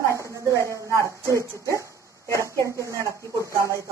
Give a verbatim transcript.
പറ്റുന്നത് വരെ ഒന്ന് അടച്ചു വെച്ചിട്ട് ഇടയ്ക്കിടയ്ക്ക് ഒന്ന് ഇളക്കി കൊടുക്കാൻ മതി.